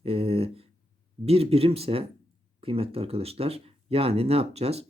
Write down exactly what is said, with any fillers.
bir birimse kıymetli arkadaşlar, yani ne yapacağız?